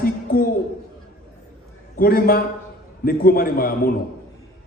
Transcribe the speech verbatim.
Tiko kurima ni kumarima muno